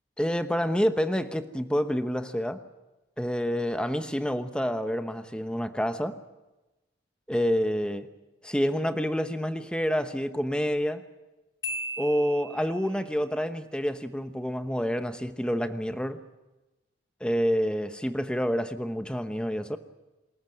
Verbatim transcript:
Eh, para mí depende de qué tipo de película sea. Eh, a mí sí me gusta ver más así en una casa. Eh, si es una película así más ligera, así de comedia, o alguna que otra de misterio así, pero un poco más moderna, así estilo Black Mirror, eh, sí prefiero ver así con muchos amigos y eso.